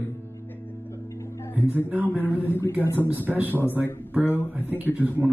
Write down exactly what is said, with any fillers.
And he's like, no, man, I really think we got something special. I was like, bro, I think you're just one